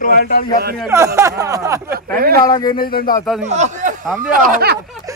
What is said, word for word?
Toilet ਵਾਲੀ ਹੱਥ ਨਹੀਂ ਆ। ਤੈਨੂੰ ਲਾ ਲਾਂਗੇ ਨਹੀਂ ਤੈਨੂੰ ਦੱਸਦਾ ਸੀ ਸਮਝਿਆ।